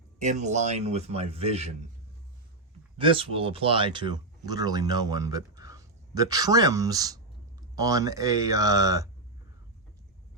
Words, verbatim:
in line with my vision. This will apply to literally no one, but the trims on a uh,